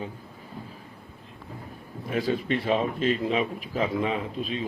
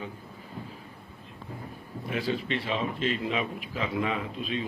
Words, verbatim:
S S P Sahib ji ਇੰਨਾ ਕੁਝ ਕਰਨਾ ਤੁਸੀਂ